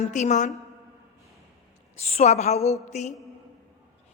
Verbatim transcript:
शांतिमान, स्वभावोक्ति,